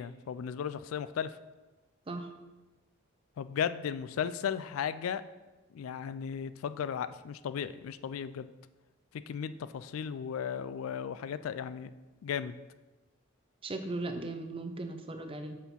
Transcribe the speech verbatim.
فهو بالنسبه له شخصيه مختلفه. صح. فبجد المسلسل حاجه يعني تفجر العقل، مش طبيعي مش طبيعي بجد، في كميه تفاصيل و... و... وحاجات يعني جامد. شكله لا جامد، ممكن اتفرج عليه.